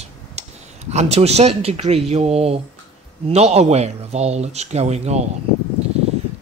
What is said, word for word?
And to a certain degree, you're not aware of all that's going on.